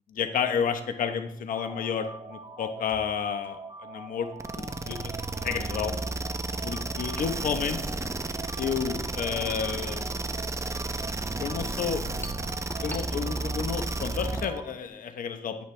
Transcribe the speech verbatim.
E a car eu acho que a carga emocional é maior no que toca a, a namoro, de, de regra geral, porque eu pessoalmente, eu, eh, eu não sou, eu não, eu, eu não, pronto, eu acho que isso é a, a regra geral